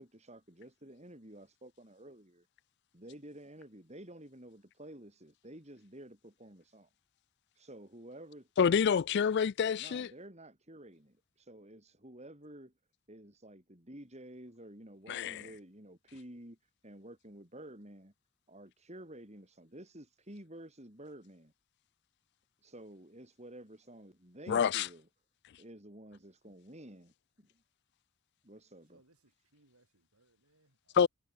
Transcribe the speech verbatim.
took the shot just to the interview. I spoke on it earlier. They did an interview. They don't even know what the playlist is. They just there to perform the song. So whoever. So they don't curate that no, shit? They're not curating it. So it's whoever is like the D Js or, you know, working with, you know, P and working with Birdman are curating the song. This is P versus Birdman. So it's whatever songs they Rough. feel is the ones that's going to win. What's up, bro? Oh, this is P versus Birdman. So